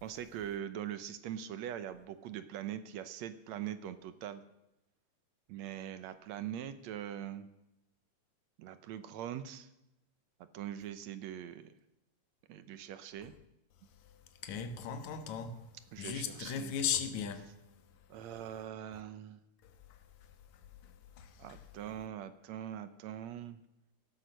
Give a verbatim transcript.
On sait que dans le système solaire, il y a beaucoup de planètes. Il y a sept planètes en total. Mais la planète euh, la plus grande, attends, je vais essayer de, de chercher. Ok, prends ton temps. Je Juste chercher. réfléchis bien. Euh... Attends, attends, attends.